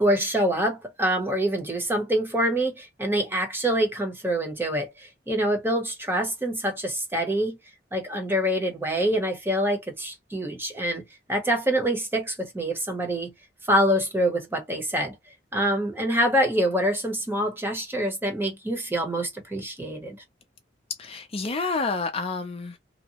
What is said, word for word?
or show up, um, or even do something for me, and they actually come through and do it. You know, it builds trust in such a steady, like underrated way, and I feel like it's huge. And that definitely sticks with me if somebody follows through with what they said. Um, and how about you? What are some small gestures that make you feel most appreciated? Yeah, um